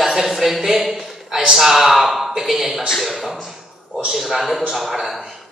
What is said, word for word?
hacer frente a esa pequeña invasión, ¿no? O si es grande, pues a la grande.